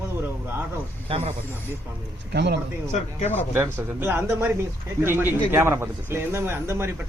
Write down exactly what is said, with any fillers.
அந்த மாதிரி